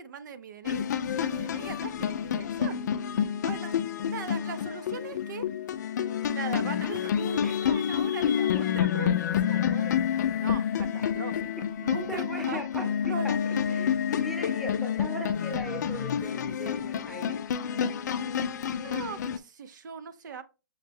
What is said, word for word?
Hermano de mi D N I. Bueno, nada, la solución es que nada, van a una hora de la no, catastrófico. Una buena pastora. Y mire, ¿y a cuántas horas queda eso de, de, de Buenos Aires? No, qué sé yo, no sé,